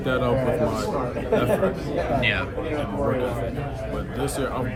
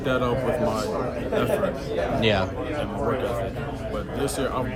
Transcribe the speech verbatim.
that up with my effort yeah. and my work ethic. But this year, I'm